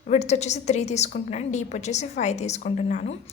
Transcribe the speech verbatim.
Width వచ్చేసి three తీసుకుంటున్నాను, deep వచ్చేసి ఫైవ్ తీసుకుంటున్నాను.